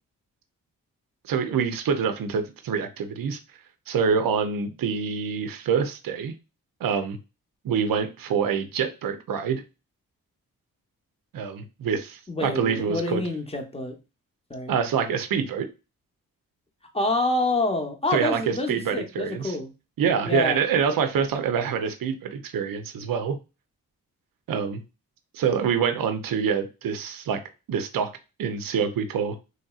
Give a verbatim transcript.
So we, we split it up into three activities. So on the first day, um, we went for a jet boat ride. Um, with Wait, I believe it was what called. What do you mean jet boat? Sorry. Uh, so like a speedboat. Oh, oh so yeah, like a speedboat experience. Cool. Yeah, yeah, yeah, and, and that was my first time ever having a speedboat experience as well. Um, so we went on to yeah this like this dock in Seogwipo,